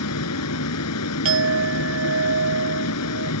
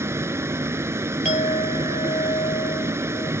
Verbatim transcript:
(no speech)